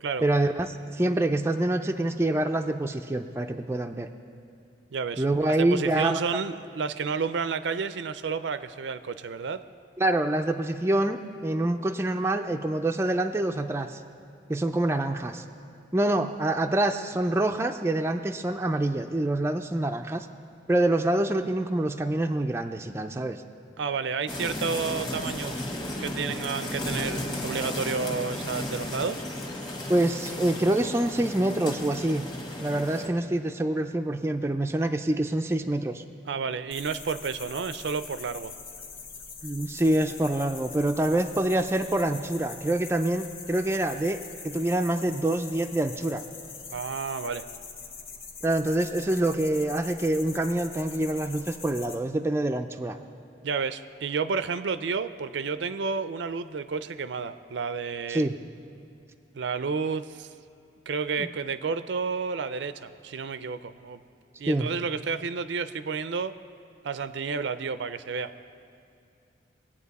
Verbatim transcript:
Claro, Pero además, siempre que estás de noche tienes que llevarlas de posición para que te puedan ver. ya ves. Luego Las de ahí posición ya, son las que no alumbran la calle, sino solo para que se vea el coche, ¿verdad? claro, las de posición en un coche normal hay como dos adelante, dos atrás, que son como naranjas. No, no, a- atrás son rojas y adelante son amarillas y de los lados son naranjas. Pero de los lados solo tienen como los camiones muy grandes y tal, ¿sabes? Ah, vale. ¿Hay cierto tamaño que tengan que tener obligatorio esas de los lados? Pues eh, creo que son seis metros o así. La verdad es que no estoy de seguro al cien por ciento, pero me suena que sí, que son seis metros. Ah, vale. Y no es por peso, ¿no? Es solo por largo. Mm, Sí, es por largo, pero tal vez podría ser por anchura. Creo que también, creo que era de que tuvieran más de dos diez de anchura. Ah, vale. Claro, entonces eso es lo que hace que un camión tenga que llevar las luces por el lado, es depende de la anchura. Ya ves. Y yo, por ejemplo, tío, porque yo tengo una luz del coche quemada. La de... Sí, La luz, creo que que de corto, la derecha, si no me equivoco. O- Y entonces lo sí. que estoy haciendo, tío, estoy poniendo las antiniebla, tío, para que se vea.